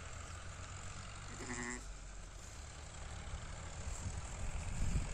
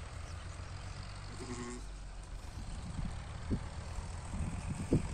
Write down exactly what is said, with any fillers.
(no speech)